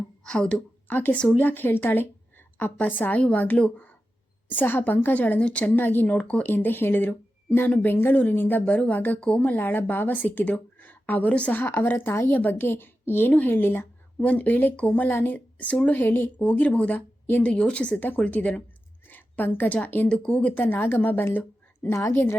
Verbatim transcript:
ಹೌದು, ಆಕೆ ಸುಳ್ಳ್ಯಾಕೆ ಹೇಳ್ತಾಳೆ? ಅಪ್ಪ ಸಾಯುವಾಗಲೂ ಸಹ ಪಂಕಜಳನ್ನು ಚೆನ್ನಾಗಿ ನೋಡ್ಕೋ ಎಂದೇ ಹೇಳಿದರು. ನಾನು ಬೆಂಗಳೂರಿನಿಂದ ಬರುವಾಗ ಕೋಮಲಾಳ ಭಾವ ಸಿಕ್ಕಿದ್ರು. ಅವರು ಸಹ ಅವರ ತಾಯಿಯ ಬಗ್ಗೆ ಏನೂ ಹೇಳಲಿಲ್ಲ. ಒಂದು ವೇಳೆ ಕೋಮಲಾನೇ ಸುಳ್ಳು ಹೇಳಿ ಹೋಗಿರಬಹುದಾ ಎಂದು ಯೋಚಿಸುತ್ತಾ ಕುಳಿತಿದ್ದನು. ಪಂಕಜ ಎಂದು ಕೂಗುತ್ತಾ ನಾಗಮ್ಮ ಬಂದ್ಲು. ನಾಗೇಂದ್ರ